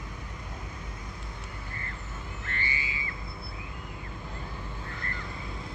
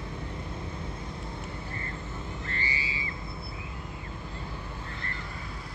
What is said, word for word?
(no speech)